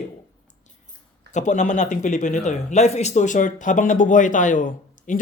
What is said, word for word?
Kapwa naman nating Pilipino ito. Yeah. Life is too short. Habang nabubuhay tayo,